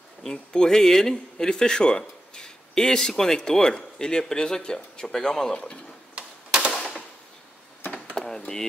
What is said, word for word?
Empurrei ele, ele fechou. Esse conector, ele é preso aqui, ó. Deixa eu pegar uma lâmpada. Ali.